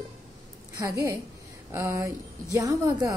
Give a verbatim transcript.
ಹಾಗೆ ಯಾವಾಗ